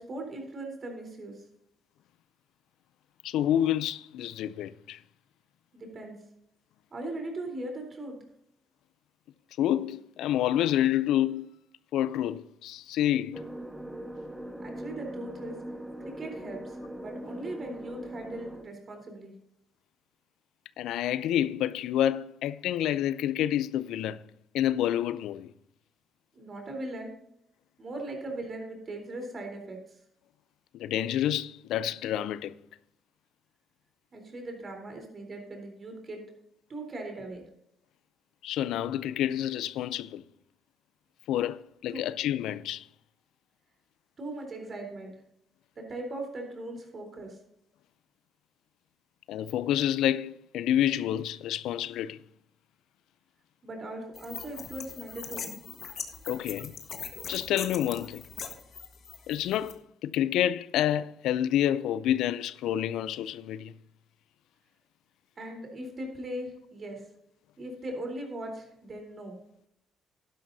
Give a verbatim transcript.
Sport influence the misuse? So, who wins this debate? Depends. Are you ready to hear the truth? Truth? I'm always ready to for truth. Say it. Actually, the truth is cricket helps, but only when youth handle responsibly. And I agree, but you are acting like the cricket is the villain in a Bollywood movie. Not a villain, more like a villain with dangerous side effects. The dangerous, that's dramatic. Actually, the drama is needed when the youth get too carried away. So now the cricket is responsible for like Too, achievements. too much excitement. The type of that ruins focus. And the focus is like individuals' responsibility. But al- also influence matter too. Okay, just tell me one thing. It's not the cricket a healthier hobby than scrolling on social media? And if they play, yes. If they only watch, then no.